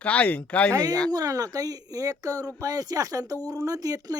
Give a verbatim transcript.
काय आहे, काय नाही काही उराना काही एक रुपयाची असेल तर उरूनच येत नाही.